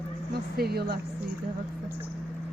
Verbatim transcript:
Nasıl seviyorlar suyu da baksana.